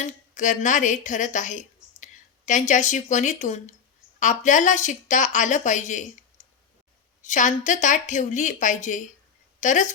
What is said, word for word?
करणारे ठरत आहे. त्यांच्या शिकवणीतून आपल्याला शिकता आलं पाहिजे, शांतता ठेवली पाहिजे, तरच